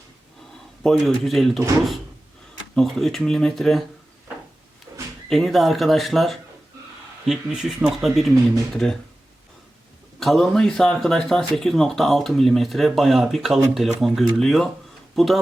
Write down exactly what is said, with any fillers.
Boyu yüz elli dokuz nokta üç milimetre. Eni de arkadaşlar yetmiş üç nokta bir milimetre. Kalınlığı ise arkadaşlar sekiz nokta altı milimetre. Bayağı bir kalın telefon görülüyor. Bu da